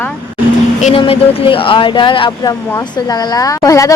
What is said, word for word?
इन्हों में दूसरी ऑर्डर अब पूरा मस्त लगला। पहला तो